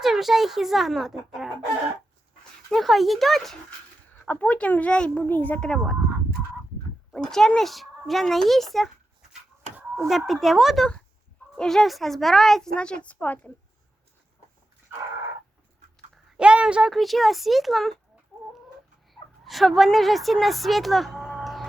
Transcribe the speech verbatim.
Вже їх і загнати треба буде. Нехай їдять, а потім вже і буду їх закривати. Он Черниш вже наївся, буде пити воду і вже все збирається, значить, спати. Я їм вже включила світлом, щоб вони вже всі на світло